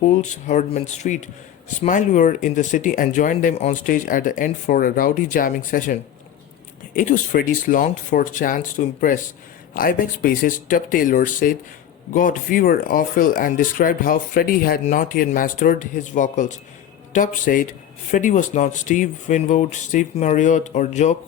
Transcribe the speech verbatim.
Pools, Herdman Street. Smile were in the city and joined them on stage at the end for a rowdy jamming session. It was Freddie's longed-for chance to impress. Ibex bassist Tub Taylor said, "God, we were awful," and described how Freddie had not yet mastered his vocals. Tub said, "Freddie was not Steve Winwood, Steve Marriott, or Joe